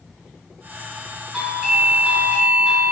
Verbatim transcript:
(no speech)